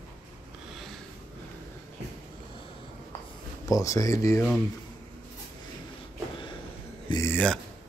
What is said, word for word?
Pausé, Leon. Ja.